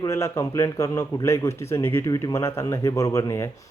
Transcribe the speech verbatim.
वेळेला कंप्लेंट करणं, कुठल्याही गोष्टीचं निगेटिव्हिटी मनात आणणं हे बरोबर नाही आहे.